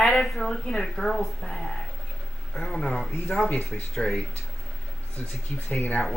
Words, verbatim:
Right after looking at a girl's back. I don't know. He's obviously straight, since he keeps hanging out with